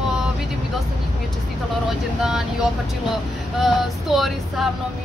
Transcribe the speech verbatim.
Vidim i dosta njih mi je čestitalo rođendan i okačilo uh, story sa mnom